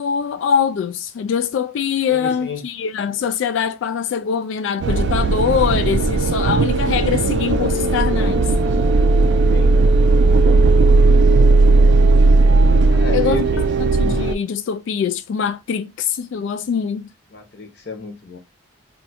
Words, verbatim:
Aldous, distopia, que a sociedade passa a ser governada por ditadores e só, a única regra é seguir impulsos carnais. Eu gosto bastante de distopias, tipo Matrix, eu gosto muito. Matrix é muito bom.